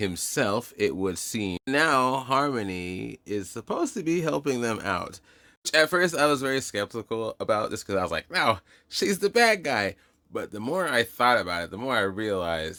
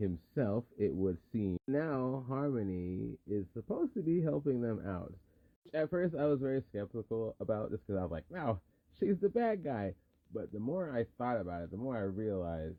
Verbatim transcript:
himself, it would seem. Now Harmony is supposed to be helping them out. At first I was very skeptical about this because I was like, no, she's the bad guy. But the more I thought about it, the more I realized